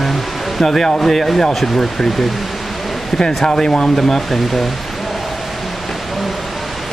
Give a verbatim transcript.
No, they all they, they all should work pretty good. Depends how they wound them up and. Uh,